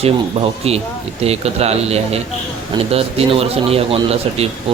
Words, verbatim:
भावकी इथे एकत्र आलेली आहे आणि दर तीन वर्षांनी या गोंधळासाठी